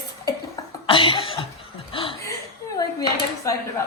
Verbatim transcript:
like me, I get excited about